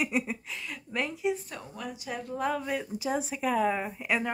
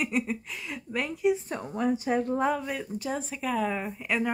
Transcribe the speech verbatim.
Thank you so much. I love it, Jessica. And